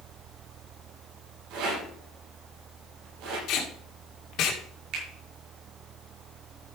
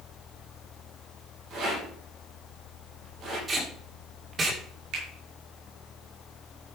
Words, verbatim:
(no speech)